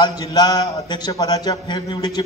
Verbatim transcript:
काल जिल्हा अध्यक्षपदाच्या फेरनिवडीची